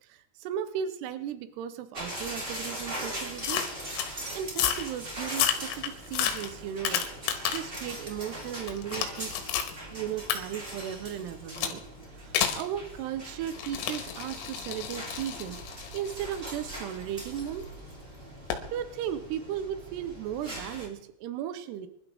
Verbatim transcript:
Summer feels lively because of outdoor activities and social events and festivals during specific seasons, you know. Just create emotional memories we, you know, carry forever and ever, right? Our culture teaches us to celebrate seasons instead of just tolerating them. Do you think people would feel more balanced emotionally